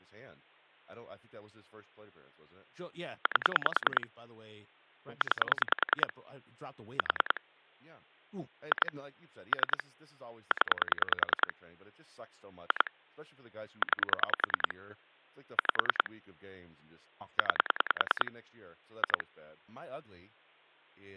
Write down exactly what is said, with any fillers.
his hand. I don't. I think that was his first plate appearance, wasn't it? Joe, yeah, and Joe Musgrave, by the way, right just also, yeah, bro, I dropped the weight on it. Yeah, Ooh. And, and like you said, yeah, this is this is always the story early on in spring training, but it just sucks so much, especially for the guys who, who are out for the year. It's like the first week of games, and just oh god, uh, see you next year. So that's always bad. My ugly